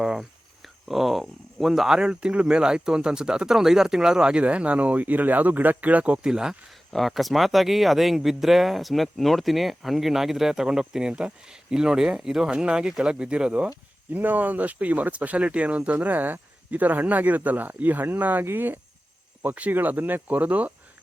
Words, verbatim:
ಒಂದು ಆರೇಳು ತಿಂಗಳು ಮೇಲೆ ಆಯಿತು ಅಂತ ಅನಿಸುತ್ತೆ. ಹತ್ತಿರ ಒಂದು ಐದಾರು ತಿಂಗಳಾದರೂ ಆಗಿದೆ. ನಾನು ಇದರಲ್ಲಿ ಯಾವುದೂ ಗಿಡ ಕೀಳಕ್ಕೆ ಹೋಗ್ತಿಲ್ಲ. ಅಕಸ್ಮಾತಾಗಿ ಅದೇ ಹಿಂಗೆ ಬಿದ್ದರೆ ಸುಮ್ಮನೆ ನೋಡ್ತೀನಿ, ಹಣ್ಣು ಗಿಣ್ಣು ಆಗಿದ್ರೆ ತೊಗೊಂಡೋಗ್ತೀನಿ ಅಂತ. ಇಲ್ಲಿ ನೋಡಿ, ಇದು ಹಣ್ಣಾಗಿ ಕೆಳಗೆ ಬಿದ್ದಿರೋದು. ಇನ್ನೂ ಒಂದಷ್ಟು ಈ ಮರದ ಸ್ಪೆಷಾಲಿಟಿ ಏನು ಅಂತಂದರೆ, ಈ ಥರ ಹಣ್ಣಾಗಿರುತ್ತಲ್ಲ, ಈ ಹಣ್ಣಾಗಿ ಪಕ್ಷಿಗಳು ಅದನ್ನೇ ಕೊರೆದು